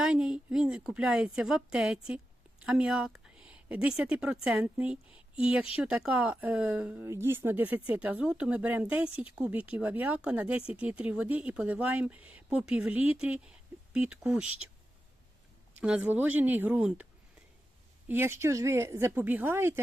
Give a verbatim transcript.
Він купляється в аптеці, аміак, десятипроцентний. І якщо така е, дійсно дефіцит азоту, ми беремо десять кубиків аміака на десять літрів води і поливаємо по пів літрі під кущ на зволожений ґрунт. І якщо ж ви запобігаєте